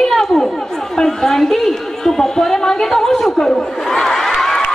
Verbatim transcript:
લાવું પણ ગાંડી તું બપોરે માંગે તો હું શું કરું?